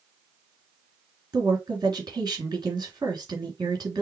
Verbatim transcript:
The work of vegetation begins first in the irritability